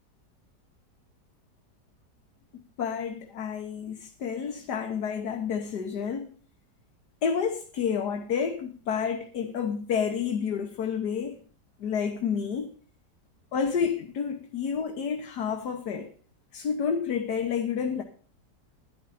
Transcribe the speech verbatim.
But I still stand by that decision. It was chaotic, but in a very beautiful way, like me. Also, dude, you ate half of it. So don't pretend like you didn't like